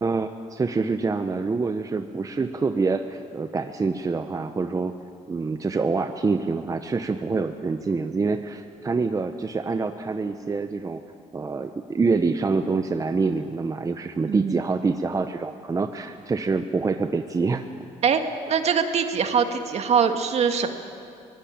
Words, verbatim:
嗯，确实是这样的。如果就是不是特别呃感兴趣的话，或者说嗯，就是偶尔听一听的话，确实不会有人记名字，因为它那个就是按照它的一些这种呃乐理上的东西来命名的嘛，又是什么第几号、第几号这种，可能确实不会特别记。哎，那这个第几号第几号是什么？